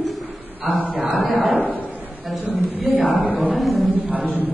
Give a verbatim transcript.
acht Jahre alt, hat schon mit vier Jahren begonnen, seine musikalischen